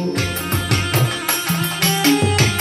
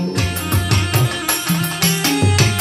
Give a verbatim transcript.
(no speech)